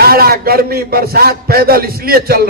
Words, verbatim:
जाड़ा गर्मी बरसात पैदल इसलिए चल रहा